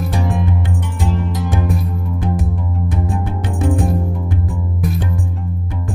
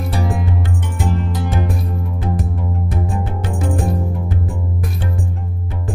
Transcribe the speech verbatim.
(no speech)